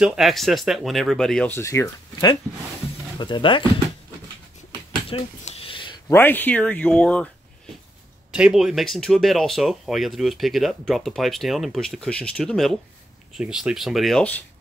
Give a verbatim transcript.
still access that when everybody else is here. Okay, put that back. Okay, right here, your table, it makes into a bed also. All you have to do is pick it up, drop the pipes down, and push the cushions to the middle so you can sleep somebody else.